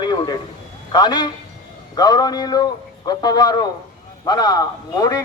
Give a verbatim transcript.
ఉండేది. కానీ గౌరవనీయులు గొప్పవారు మన మోడీ